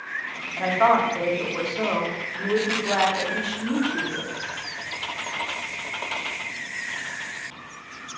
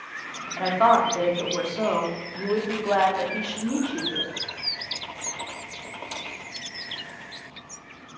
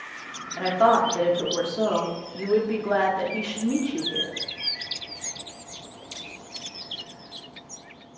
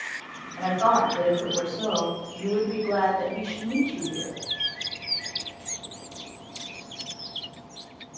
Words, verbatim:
And I thought that if it were so, you would be glad that he should meet you here.